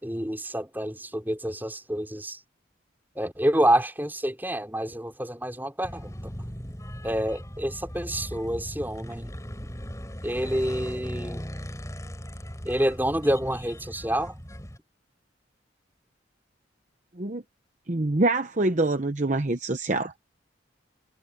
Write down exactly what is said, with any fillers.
e, e satélites, foguetes, essas coisas. É, eu acho que eu sei quem é, mas eu vou fazer mais uma pergunta. É, essa pessoa, esse homem, ele, ele é dono de alguma rede social? Já foi dono de uma rede social.